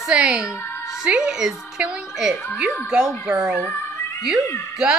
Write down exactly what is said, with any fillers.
saying she is killing it. You go, girl. You go.